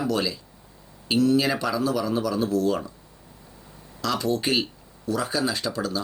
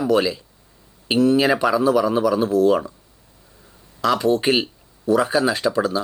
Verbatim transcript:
പോലെ ഇങ്ങനെ പറന്ന് പറന്ന് പറന്ന് പോവുകയാണ്. ആ പോക്കിൽ ഉറക്കം നഷ്ടപ്പെടുന്ന